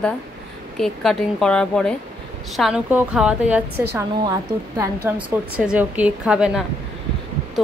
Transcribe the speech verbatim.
Cake cutting করার পরে শানুকেও খাওয়াতে যাচ্ছে। শানু এত ট্যান্ট্রামস করছে যে ও কেক খাবে না। তো